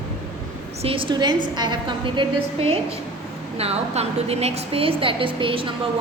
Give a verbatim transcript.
See students, I have completed this page. Now come to the next page, that is page number one.